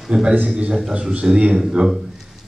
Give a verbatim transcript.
me parece que ya está sucediendo.